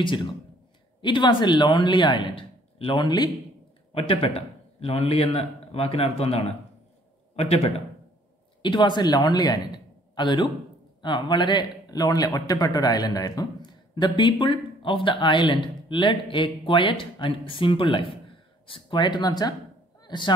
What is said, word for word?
It was a lonely island. Lonely, ഒറ്റപ്പെട്ട. Lonely എന്ന വാക്കിന് അർത്ഥം എന്താണ്? ഒറ്റപ്പെട്ട. It was a lonely island. അതൊരു വളരെ lonely, ഒറ്റപ്പെട്ട ഒരു ഐലൻഡ് ആയിരുന്നു. The people of the island led a quiet and simple life. Quiet എന്ന് വെച്ചാൽ